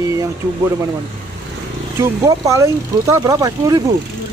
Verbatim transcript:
Yang jumbo teman-teman. Jumbo paling brutal berapa? sepuluh ribu.